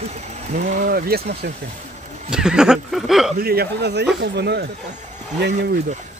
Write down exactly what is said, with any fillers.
Ну, вес машинки. Блин, я туда заехал бы, но я не выйду.